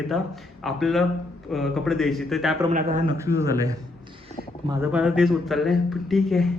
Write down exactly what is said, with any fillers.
आपल्याला कपडे द्यायचे, तर त्याप्रमाणे आता हा नक्षीचं झालं आहे. माझं पण तेच होत चाललं आहे, पण ठीक आहे.